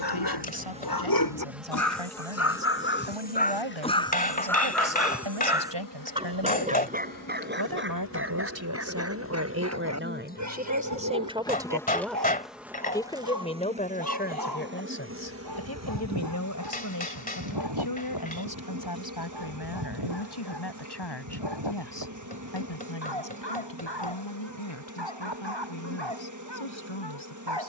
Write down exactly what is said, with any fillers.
Patient sought for Jenkins at his Aunt Tranquillita's, and when he arrived there he found it was a hoax, and Missus Jenkins turned him out again. Whether Martha goes to you at seven or at eight or at nine, she has the same trouble to get you up. You can give me no better assurance of your innocence. If you can give me no explanation of the peculiar and most unsatisfactory manner in which you have met the charge, yes, I think my name is a part to be borne on the air to his whole auditory nerves, so strong is the force